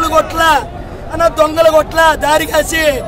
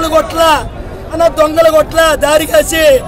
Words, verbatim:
కొట్ల అన్న దొంగల కొట్ల దారి కాసి